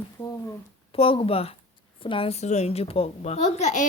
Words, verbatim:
Pogba. Fransız oyuncu Pogba. Pogba